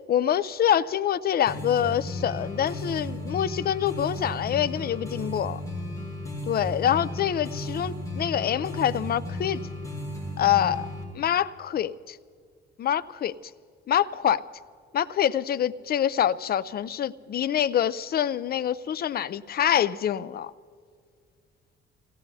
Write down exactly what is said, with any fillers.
我们是要经过这两个省，但是墨西哥州不用想了，因为根本就不经过。对，然后这个其中那个 M 开头 Marquette， 呃 Marquette Marquette Marquette Marquette 这个这个小小城市离那个圣那个苏圣玛丽太近了。